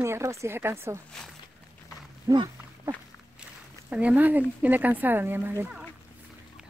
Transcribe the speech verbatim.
Mi Rosy se cansó. No, no. La mía Madeleine viene cansada, mía Madeleine.